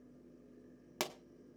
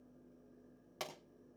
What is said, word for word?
(no speech)